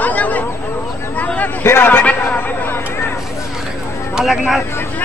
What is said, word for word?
फिर आगे